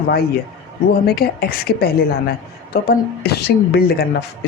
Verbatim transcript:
Y है वो हमें क्या एक्स के पहले लाना है, तो अपन स्ट्रिंग बिल्ड करना